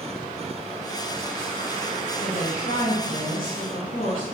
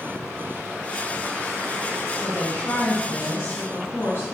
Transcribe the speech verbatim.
So they tried this with a horse.